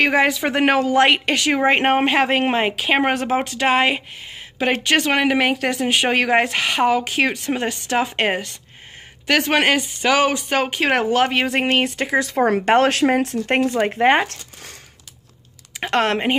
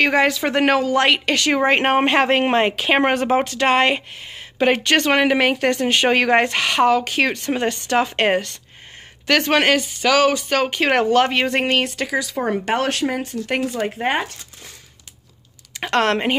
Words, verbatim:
you guys for the no light issue right now I'm having. My camera is about to die, but I just wanted to make this and show you guys how cute some of this stuff is. This one is so, so cute. I love using these stickers for embellishments and things like that. Um, and here